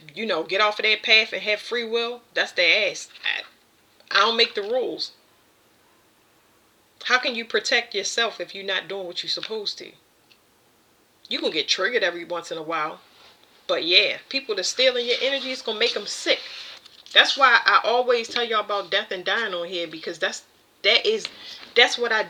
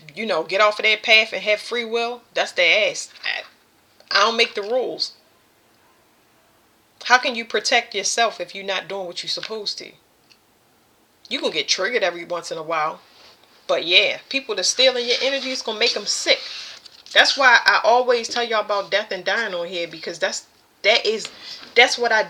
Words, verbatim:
you know, get off of that path and have free will, that's their ass. I, I don't make the rules. How can you protect yourself if you're not doing what you're supposed to? You can get triggered every once in a while. But yeah, people that stealing your energy, it's going to make them sick. That's why I always tell y'all about death and dying on here. Because that's, that is, that's what I